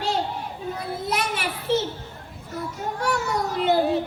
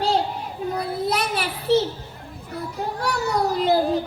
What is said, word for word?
মোল্লা নাসিব অথবা মৌলভী।